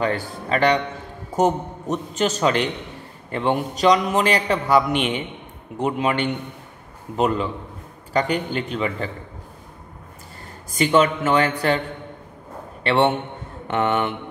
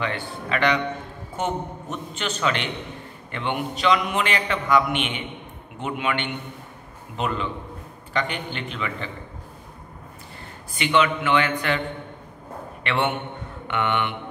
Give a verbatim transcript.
Voice, একটা খুব উচ্চ স্বরে এবং চনমনে একটা ভাব নিয়ে গুড মর্নিং বলল। কাকে? Little বার্ডটাকে। C goat no answer এবং